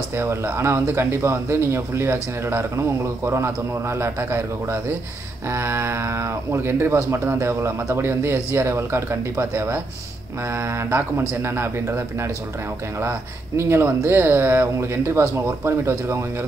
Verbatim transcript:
தேவையில்லை. ஆனால் வந்து கண்டிப்பாக வந்து நீங்கள் ஃபுல்லி வேக்சினேட்டடாக இருக்கணும். உங்களுக்கு கொரோனா தொண்ணூறு நாளில் அட்டாக் ஆகிருக்கக்கூடாது. உங்களுக்கு என்ட்ரி பாஸ் மட்டும்தான் தேவையில்லை. மற்றபடி வந்து எஸ்ஜிஆர் எவல் கார்டு கண்டிப்பாக தேவை. டாக்குமெண்ட்ஸ் என்னென்ன அப்படின்றத பின்னாடி சொல்கிறேன், ஓகேங்களா? நீங்களும் வந்து உங்களுக்கு என்ட்ரி பாஸ் ஒர்க் பர்மிட் வச்சுருக்கவங்க இங்கே